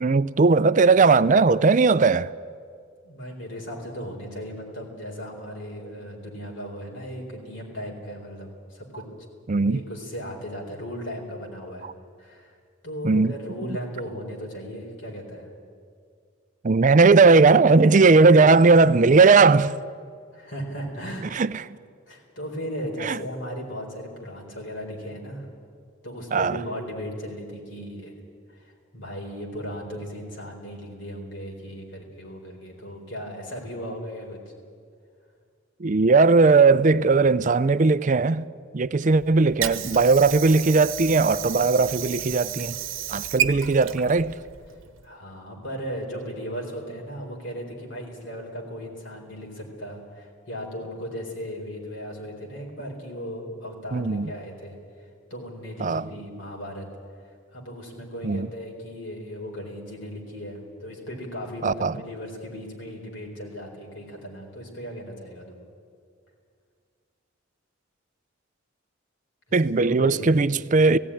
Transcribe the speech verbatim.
हम्म, तू बता तेरा क्या मानना है, होता है नहीं होता है? भाई मेरे हिसाब से तो होने चाहिए, मतलब जैसा हमारे अ, दुनिया का वो है ना, एक नियम टाइप का है, मतलब सब कुछ हम्म। एक उससे आते जाता है, रूल टाइप का बना हुआ है। तो हम्म। अगर रूल है तो होने तो चाहिए, क्या कहता है? मैंने भी तो वही कहा ना, होनी चाहिए, ये तो जवाब नहीं होता, मिल गया जवाब। तो फिर जैसे हमारे बहुत सारे पुराण वगैरह लिखे हैं ना, तो उस पे भी हाँ। बहुत डिबेट चल रही थी कि भाई ये पुराण तो किसी इंसान ने ही लिख दिए होंगे, ये करके वो करके, तो क्या ऐसा भी हुआ होगा क्या कुछ? यार देख, अगर इंसान ने भी लिखे हैं या किसी ने भी लिखे हैं, बायोग्राफी भी लिखी जाती है, ऑटोबायोग्राफी भी लिखी जाती है, आजकल भी लिखी जाती है, राइट? हाँ, पर जो बिलीवर्स होते हैं ना, वो कह रहे थे कि भाई इस लेवल का कोई इंसान नहीं लिख सकता। या तो उनको जैसे वेद व्यास हुए थे ना एक बार, कि वो अवतार लेके हम्म। आए थे, तो उनने लिखी हाँ। थी महाभारत। अब उसमें कोई हम्म। कहते हैं कि ये ये वो गणेश जी ने लिखी है। तो इस पे भी काफ़ी हाँ मतलब हाँ। बिलीवर्स के बीच में ही डिबेट चल जाती है, कई खतरनाक। तो इस पे क्या कहना चाहेगा तू? एक ऐसे बिलीवर्स के बीच पे